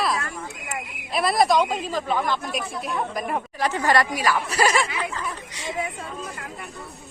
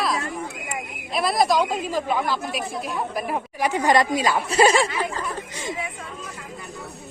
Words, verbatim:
ए भन्नुलाई त औ पहिले म ब्लगमा आफ्नो देख्छु के भन्ने भरात मिलाप